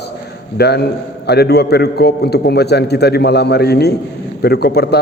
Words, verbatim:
Dan ada dua perikop untuk pembacaan kita di malam hari ini. Perikop pertama